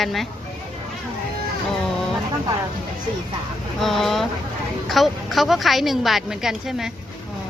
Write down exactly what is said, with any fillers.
กันไหมอ๋อมันตั้งแต่สี่สามอ๋อเขาเขาก็ขายหนึ่งบาทเหมือนกันใช่ไหมอ๋อ